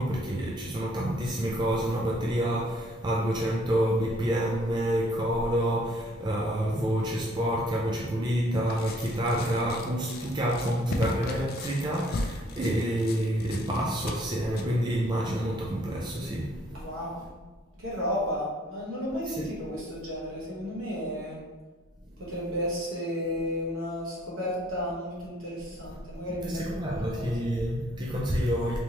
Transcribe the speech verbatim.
perché ci sono tantissime cose, una batteria a duecento bpm, coro, uh, voce sporca, voce pulita, chitarra acustica con chitarra elettrica e basso assieme, quindi immagino molto complesso, sì. Wow, che roba! Ma non ho mai sentito questo genere, secondo me potrebbe essere una scoperta molto interessante. Magari Sì, guarda, ti, ti consiglio